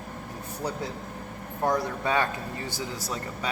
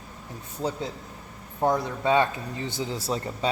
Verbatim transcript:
and flip it farther back and use it as like a back